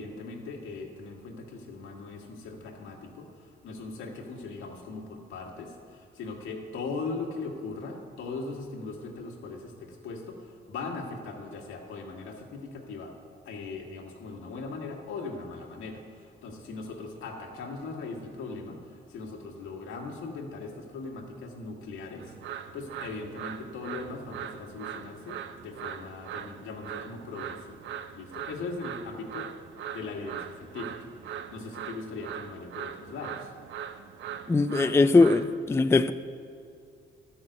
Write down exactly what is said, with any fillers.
Evidentemente, eh, tener en cuenta que el ser humano es un ser pragmático, no es un ser que funcione, digamos, como por partes, sino que todo lo que le ocurra, todos los estímulos frente a los cuales esté expuesto, van a afectarlo, ya sea o de manera significativa, eh, digamos, como de una buena manera o de una mala manera. Entonces, si nosotros atacamos la raíz del problema, si nosotros logramos solventar estas problemáticas nucleares, pues evidentemente todo lo demás va a empezar a solucionarse de forma, llamémoslo como progresiva. ¿Listo? Eso es el ámbito de la evidencia científica. No sé si te gustaría que me vaya por otros lados. Eso, de